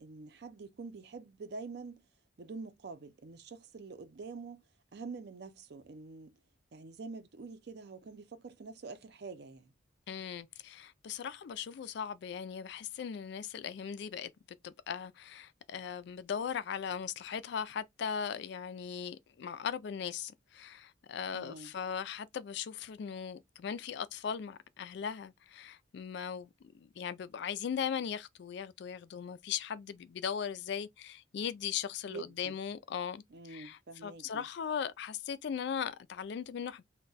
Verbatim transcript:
إن حد يكون بيحب دايما بدون مقابل، إن الشخص اللي قدامه أهم من نفسه، إن يعني زي ما بتقولي كده هو كان بيفكر في نفسه آخر حاجة يعني. إمم. بصراحة باشوفه صعب، يعني باحس إن الناس الأيام دي بقت بتبقى آآ بتدوّر على مصلحتها حتى يعني مع أقرب الناس. آآ إمم. فحتى باشوف إنه كمان في أطفال مع أهلها مو يعني بيبقوا عايزين دايمًا ياخدوا، ياخدوا، ياخدوا، ما فيش حد بي بيدوّر إزاي يدّي الشخص اللي يدّي. قدّامه آه. إمم، فاهماكِ. فبصراحة حسّيت إن أنا اتعلّمت منّه